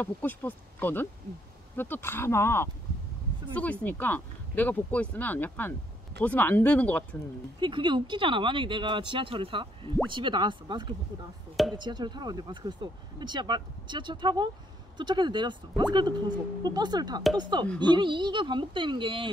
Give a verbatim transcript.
벗고 싶었거든? 응. 근데 또 다 막 쓰고 있으니까 내가 벗고 있으면 약간 벗으면 안 되는 것 같은. 그게 웃기잖아. 만약에 내가 지하철을 타. 응. 근데 집에 나왔어. 마스크 벗고 나왔어. 근데 지하철을 타러 갔는데 마스크를 써. 근데 지하, 마, 지하철 타고 도착해서 내렸어. 마스크를 또 벗어. 또 버스를 타. 또 써. 응. 이게 반복되는 게